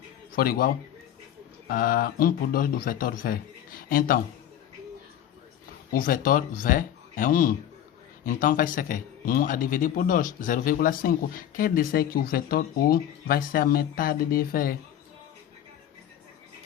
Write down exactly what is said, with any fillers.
for igual a um por dois do vetor V. Então, o vetor V é um. Então vai ser que um a dividir por dois, zero vírgula cinco. Quer dizer que o vetor U vai ser a metade de V.